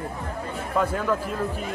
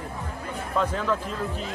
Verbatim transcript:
fazendo aquilo que